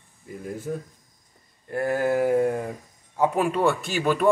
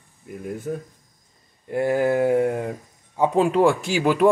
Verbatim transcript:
Beleza. É... Apontou aqui, botou